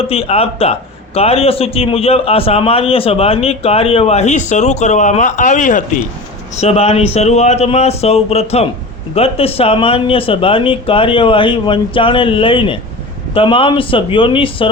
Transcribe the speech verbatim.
આપતા કાર્યસૂચિ મુજબ આ સામાન્ય સભાની કાર્યવાહી શરૂ કરવામાં આવી હતી। સભાની શરૂઆતમાં સૌ પ્રથમ ગત સામાન્ય સભાની કાર્યવાહી વંચાણે લઈને તમામ સભ્યોની